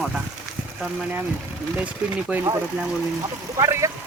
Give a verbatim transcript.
होता तर म्हणे आम्ही लय स्पीडनी पहिली परत लॅम्बोर्गिनी